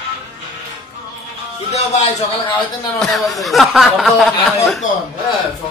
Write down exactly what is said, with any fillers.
Kita baik, soal kawin itu nana tahu tu.